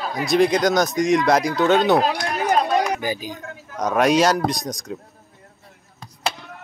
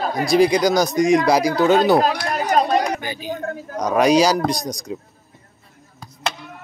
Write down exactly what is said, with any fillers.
അഞ്ച് വിക്കറ്റ് എന്ന സ്ഥിതിയിൽ ബാറ്റിംഗ് തുടരുന്നു റയാൻ ബിസിനസ് ഗ്രൂപ്പ്.